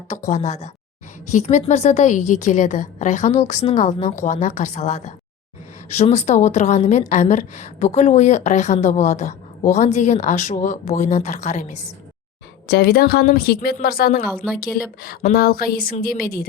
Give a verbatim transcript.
қатты қуанады. Хикмет мырза да үйге келеді. Райхан ол кісінің алдынан қуана қарсы алады. Жұмыста отырғанымен әмір бүкіл ойы Райханда болады. Оған деген ашуы бойынан тарқар емес. Жавидан ханым Хикмет мырзаның алдына келіп, мына алқа есіңде ме дейді.